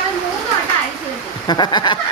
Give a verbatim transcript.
മൂന്ന് വട്ടം അഴിച്ചു കിട്ടും.